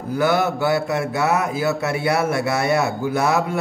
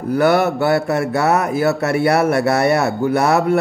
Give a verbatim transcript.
ल ग कर गा य कर या लगाया गुलाब